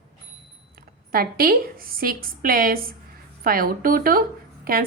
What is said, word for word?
thirty-six plus five, two to cancel.